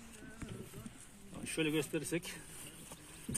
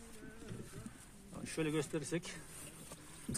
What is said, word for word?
Şöyle gösterirsek